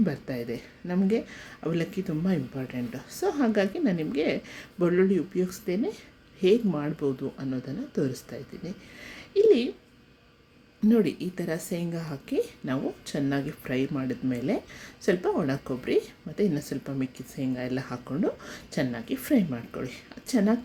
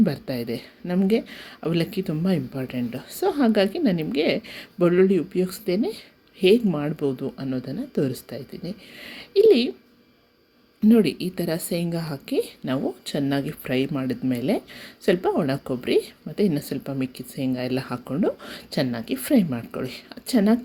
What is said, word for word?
ಬರ್ತಾಯಿದೆ. ನಮಗೆ ಅವಲಕ್ಕಿ ತುಂಬ ಇಂಪಾರ್ಟೆಂಟು. ಸೊ ಹಾಗಾಗಿ ನಾನು ನಿಮಗೆ ಬೆಳ್ಳುಳ್ಳಿ ಉಪಯೋಗಿಸ್ದೇನೆ ಹೇಗೆ ಮಾಡ್ಬೋದು ಅನ್ನೋದನ್ನು ತೋರಿಸ್ತಾ ಇದ್ದೀನಿ. ಇಲ್ಲಿ ನೋಡಿ, ಈ ಥರ ಶೇಂಗಾ ಹಾಕಿ ನಾವು ಚೆನ್ನಾಗಿ ಫ್ರೈ ಮಾಡಿದ ಮೇಲೆ ಸ್ವಲ್ಪ ಒಣ ಕೊಬ್ಬರಿ ಮತ್ತು ಇನ್ನೂ ಸ್ವಲ್ಪ ಮಿಕ್ಕಿದ ಶೇಂಗಾ ಎಲ್ಲ ಹಾಕ್ಕೊಂಡು ಚೆನ್ನಾಗಿ ಫ್ರೈ ಮಾಡ್ಕೊಳ್ಳಿ. ಚೆನ್ನಾಗಿ